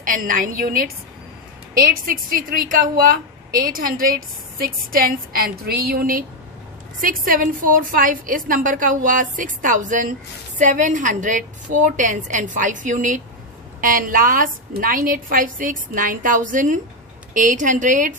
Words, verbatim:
And nine units. Eight sixty three का हुआ eight hundred six tens and three unit. Six seven four five इस number का हुआ six thousand seven hundred four tens and five unit. And last nine eight five six nine thousand eight hundred